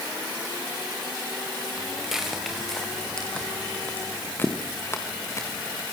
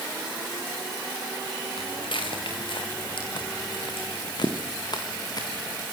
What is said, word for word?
(no speech)